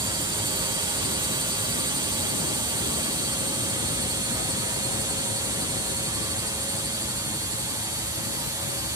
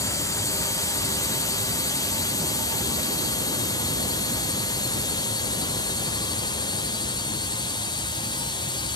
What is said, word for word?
(no speech)